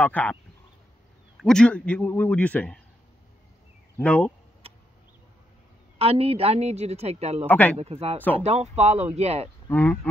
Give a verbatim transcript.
cop. Would you, you what would you say? No? I need I need you to take that a little okay. further because I, so, I don't follow yet. Mm-hmm.